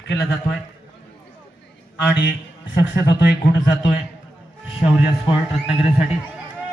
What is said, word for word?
केला जातोय आणि सक्सेस होतोय, गुण जातोय शौर्य स्पोर्ट रत्नागिरीसाठी।